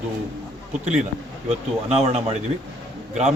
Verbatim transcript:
ಪುತ್ಲಿನ ಇವತ್ತು ಅನಾವರಣ ಮಾಡಿದ್ದೀವಿ. ಗ್ರಾಮ